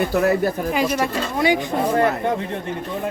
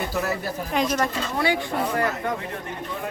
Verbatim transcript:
এই যে দেখেন অনেক সুন্দর একটা ভিডিও দিবি তো